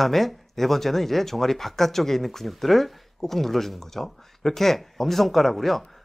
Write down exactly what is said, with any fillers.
다음에 네 번째는 이제 종아리 바깥쪽에 있는 근육들을 꾹꾹 눌러주는 거죠. 이렇게 엄지손가락으로요,